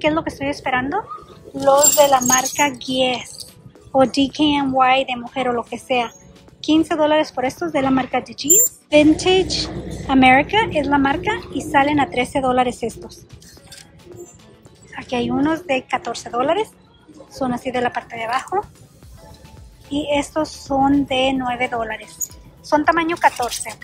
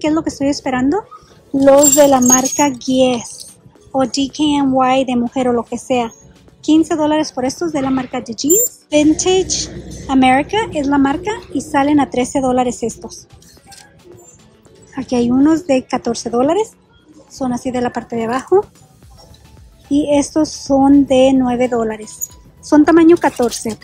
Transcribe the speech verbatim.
¿qué es lo que estoy esperando? Los de la marca Guess o D K N Y de mujer o lo que sea. quince dólares por estos de la marca de jeans. Vintage America es la marca y salen a trece dólares estos. Aquí hay unos de catorce dólares. Son así de la parte de abajo. Y estos son de nueve dólares. Son tamaño catorce.